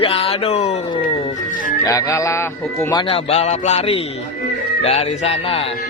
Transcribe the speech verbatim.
Aduh, ya kalah hukumannya balap lari dari sana.